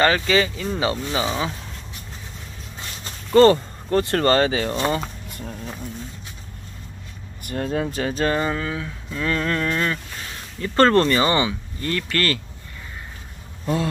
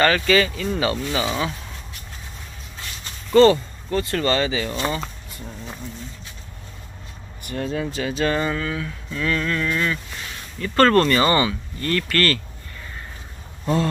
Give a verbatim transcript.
짧게 있나 없나. 고! 꽃을 봐야 돼요. 짜잔 짜잔. 음, 잎을 보면 잎이 어,